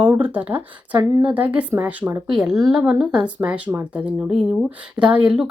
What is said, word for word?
Powder ಥರ ಸಣ್ಣದಾಗಿ smash ಮಾಡಬೇಕು. ಎಲ್ಲವನ್ನು ನಾನು ಸ್ಮ್ಯಾಶ್ ಮಾಡ್ತಾಯಿದ್ದೀನಿ ನೋಡಿ. ನೀವು ಇದಾ ಎಲ್ಲೂ